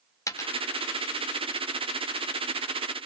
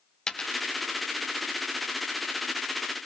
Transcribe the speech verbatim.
(no speech)